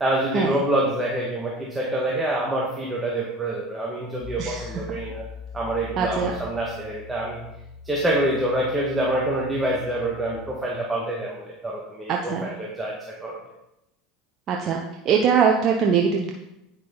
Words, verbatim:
তারা যদি হুম। Roblox দেখে কিংবা কিছু একটা দেখে আমার ফিড ওটা দিয়ে ভরে যাবে। আমি যদিও পছন্দ করি না। আমার এগুলো আচ্ছা। আমার সামনে আসতে থাকে। তা আমি চেষ্টা করি যে ওরা কেউ যদি আমার কোন ডিভাইস ব্যবহার করে আমি প্রোফাইলটা পাল্টাই দেয়া বলি। ধরো তুমি এই আচ্ছা। প্রোফাইলে যা ইচ্ছা করো। আচ্ছা, এটা একটা, একটা নেগেটিভ